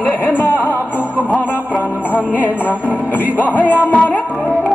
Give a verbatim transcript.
বুক ভরা প্রাণ ভাঙে না হৃদয় আমার।